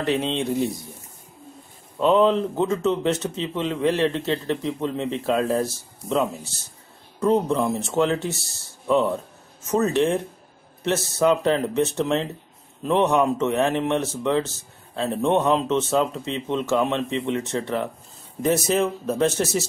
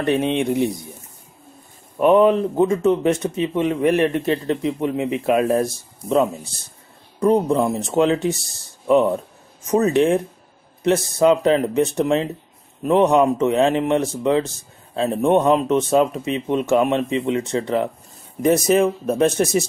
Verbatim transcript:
any religion. All good to best people, well educated people may be called as Brahmins. True Brahmins qualities are full dare plus soft and best mind, no harm to animals, birds, and no harm to soft people, common people, et cetera. They serve the best system.